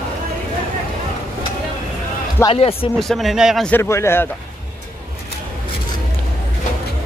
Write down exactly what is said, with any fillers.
طلع لي السي موسى من هنايا غنجربوا على هذا.